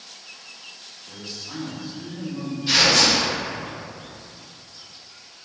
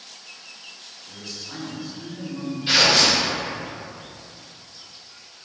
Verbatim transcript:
There is silence even among the children.